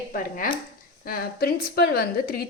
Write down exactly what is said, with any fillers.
பாருங்கள், பிரின்சிபல் வந்து த்ரீ